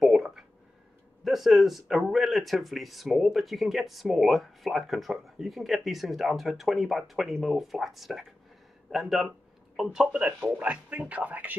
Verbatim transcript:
board up. This is a relatively small, but you can get smaller flight controller. You can get these things down to a twenty by twenty mil flight stack. And um, on top of that board, I think I've actually